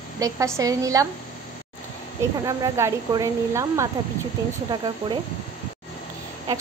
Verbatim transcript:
Breakfast সেরে নিলাম। এখানে আমরা গাড়ি করে নিলাম মাথা পিছু তিনশো টাকা করে।